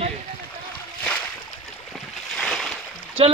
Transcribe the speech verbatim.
चलो